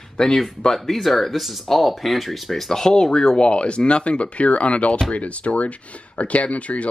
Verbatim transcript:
Then you've, but these are, this is all pantry space. The whole rear wall is nothing but pure unadulterated storage. Our cabinetry is